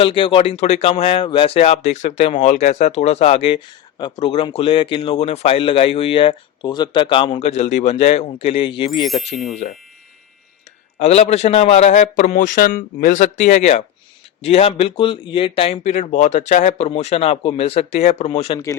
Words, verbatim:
कल के अकॉर्डिंग थोड़े कम है। वैसे आप देख सकते हैं माहौल कैसा है, थोड़ा सा आगे प्रोग्राम खुलेगा। किन लोगों ने फाइल लगाई हुई है तो हो सकता है काम उनका जल्दी बन जाए, उनके लिए ये भी एक अच्छी न्यूज़ है। अगला प्रश्न हमारा है, प्रमोशन मिल सकती है क्या? जी हाँ, बिल्कुल, ये टाइम पीरियड बहुत अच्छा है, प्रमोशन आपको मिल सकती है। प्रमोशन के लिए